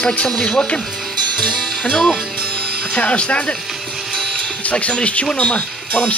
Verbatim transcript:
It's like somebody's working. I know. I can't understand it. It's like somebody's chewing on my while I'm